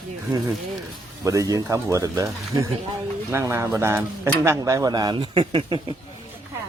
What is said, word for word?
บ่ได้ยืนค้ำหัวดึกเด้อนั่งนานบ่นานนั่งได้บ่นาน